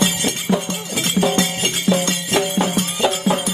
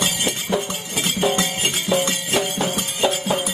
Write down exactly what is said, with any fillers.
(no speech)